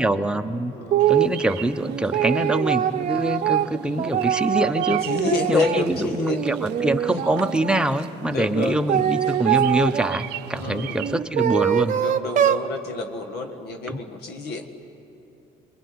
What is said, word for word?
Kiểu, ờ, tớ nghĩ là, kiểu, ví dụ, kiểu, cánh đàn ông mình cứ cứ cứ tính, kiểu, cái sĩ diện ấy chứ. Nhiều khi ví dụ như, kiểu mà, tiền không có một tí nào ấy, mà để người yêu mình đi chơi cùng yêu người yêu trả ấy, cảm thấy, kiểu, rất chi là buồn luôn. Đúng, đúng, đúng, rất chi là buồn luôn. Nhiều khi Đúng. mình cũng sĩ diện.